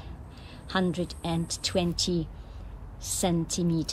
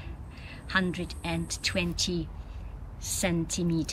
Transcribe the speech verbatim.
one hundred twenty centimeters.